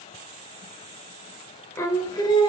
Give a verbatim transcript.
I'm good.